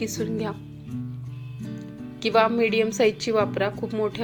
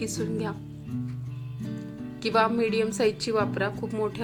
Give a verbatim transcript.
किसून घ्या किंवा मीडियम साईजची वापरा, खूप मोठ्या